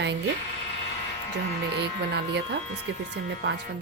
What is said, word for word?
आएंगे। जो हमने एक बना लिया था उसके फिर से हमने पांच फंदे